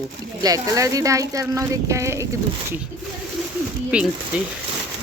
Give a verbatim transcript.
ਇੱਕ black colour ਦੀ ਡਾਈ ਕਰਨ ਉਹ ਦੇਖਿਆ ਹੈ, ਇੱਕ ਦੂਜੀ ਪਿੰਕ ਦੀ।